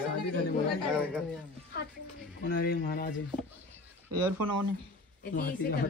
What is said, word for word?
Maharaj earphone on है।